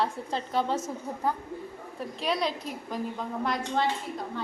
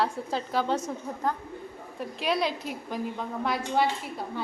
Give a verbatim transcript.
असं चटका बसत होता तर केलंय ठीक. पण बघा माझी वाटली का